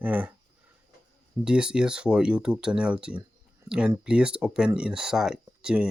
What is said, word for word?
Uh, this is for YouTube channel chin, and please open inside chin.